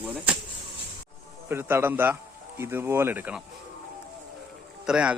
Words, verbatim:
ഒരു തടം ദാ ഇതുപോലെ എടുക്കണം. ഇത്രയും